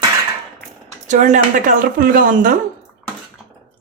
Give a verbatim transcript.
చూడండి ఎంత కలర్ఫుల్గా ఉందో.